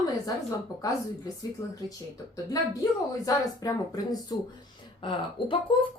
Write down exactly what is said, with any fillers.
Я зараз вам показую для світлих речей. Тобто для білого, зараз прямо принесу е, упаковку.